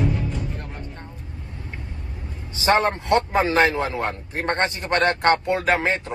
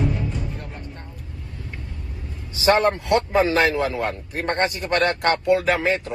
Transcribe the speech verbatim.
tiga belas tahun. Salam Hotman sembilan satu satu. Terima kasih kepada Kapolda Metro.